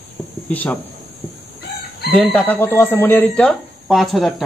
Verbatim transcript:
হিসাব। দেন টাকা কত আছে মনিহারিটা? পাঁচ হাজার টাকা।